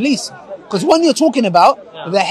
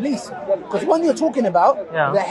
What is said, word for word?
Police. Because when you're talking about yeah. the